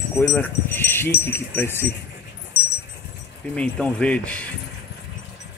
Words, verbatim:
Coisa chique que tá esse pimentão verde.